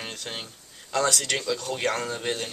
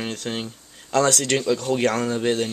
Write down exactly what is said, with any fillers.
anything. Unless they drink like a whole gallon of it, then